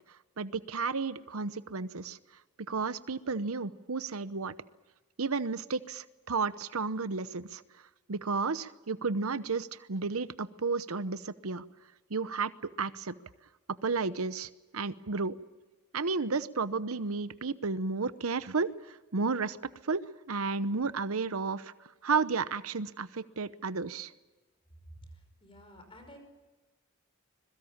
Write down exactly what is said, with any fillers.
but they carried consequences because people knew who said what. Even mistakes taught stronger lessons because you could not just delete a post or disappear. You had to accept, apologize, and grow. I mean, this probably made people more careful, more respectful, and more aware of how their actions affected others. Yeah, and I